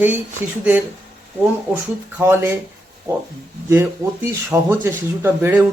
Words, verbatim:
এই শিশুদের কোন ওষুধ খাওয়ালে যে অতি সহজে শিশুটা বেড়ে